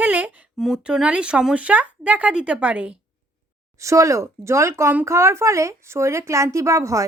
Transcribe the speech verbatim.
খেলে মূত্রনালীর সমস্যা দেখা দিতে পারে। ষোলো জল কম খাওয়ার ফলে শরীরে ক্লান্তি ভাব হয়।